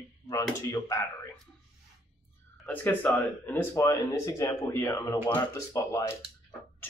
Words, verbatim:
run to your battery. Let's get started. In this one, in this example here, I'm going to wire up the spotlight